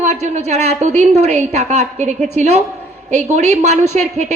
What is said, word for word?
হওয়ার জন্য যারা এতদিন ধরে এই টাকা আটকে রেখেছিল, এই গরিব মানুষের খেটে